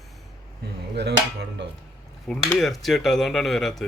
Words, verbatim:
Fully ഇറച്ചി കേട്ടോ, അതുകൊണ്ടാണ് വരാത്തത്.